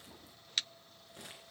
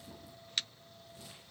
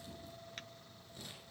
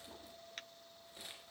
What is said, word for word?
(no speech)